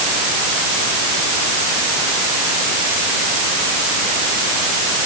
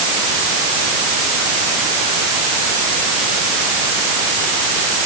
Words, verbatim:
(no speech)